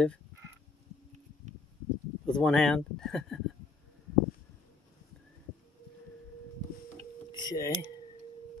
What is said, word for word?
with one hand. Okay.